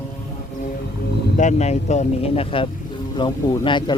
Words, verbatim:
ด้านในตอนนี้นะครับหลวงปู่น่าจะ